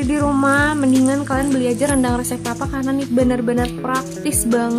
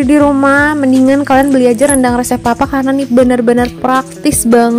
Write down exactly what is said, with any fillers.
di rumah, mendingan kalian beli aja rendang resep papa karena nih bener-bener praktis banget.